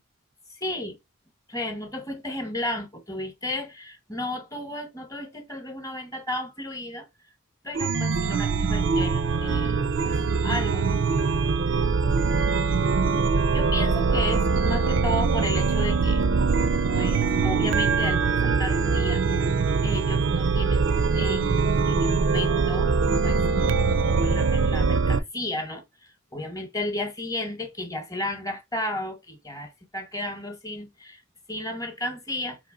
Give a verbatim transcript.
Sí, pues no te fuiste en blanco, tuviste, no tuvo, no tuviste tal vez una venta tan fluida, pero pues sí lograste vender eh, pues algo, ¿no? Yo pienso que es más que todo por el hecho de que, pues obviamente al tú faltar un día, ellos no tienen en, en el momento, pues, pues la, mer- la mercancía, ¿no? Obviamente al día siguiente, que ya se la han gastado, que ya se están quedando sin, sin la mercancía,